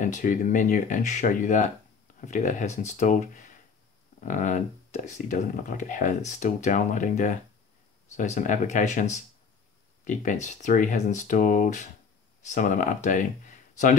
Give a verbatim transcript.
into the menu and show you that. Hopefully that has installed. Uh, actually doesn't look like it has, it's still downloading there. So some applications, Geekbench three has installed, some of them are updating. So I'm